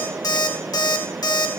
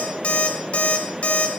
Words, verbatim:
(no speech)